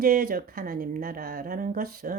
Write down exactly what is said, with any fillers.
존재적 하나님 나라라는 것은